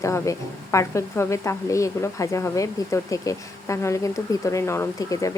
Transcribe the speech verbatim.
হবে পারফেক্টভাবে, তাহলেই এগুলো ভাজা হবে ভিতর থেকে, তা নাহলে কিন্তু ভিতরে নরম থেকে যাবে।